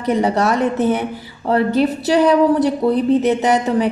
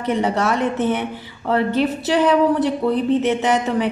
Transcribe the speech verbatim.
के लगा लेते हैं। और गिफ्ट जो है वो मुझे कोई भी देता है तो मैं